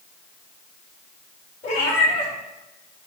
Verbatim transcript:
(no speech)